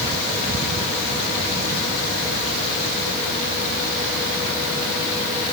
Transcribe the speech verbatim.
(no speech)